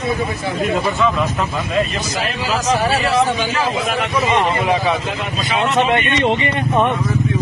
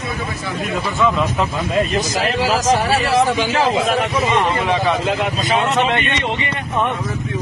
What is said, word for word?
साहब रास्ता बंद है, ये साइड वाला सारा रास्ता बंद है। मुलाकात मुलाकात होगी।